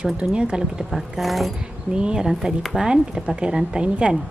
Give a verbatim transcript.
Contohnya kalau kita pakai ni rantai dipan, kita pakai rantai ni kan.